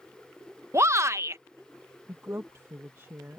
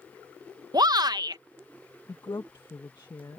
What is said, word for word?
Why? He groped for the chair